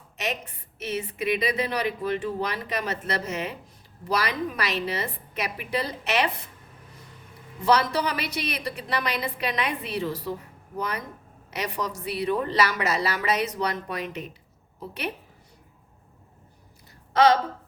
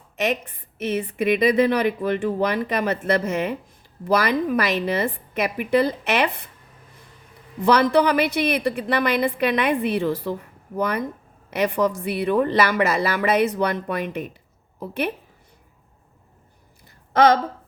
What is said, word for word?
x is greater than और equal to one का मतलब है one minus capital F, one तो हमें चाहिए तो कितना माइनस करना है, zero, so one F of zero lambda, lambda is one point eight. Okay, अब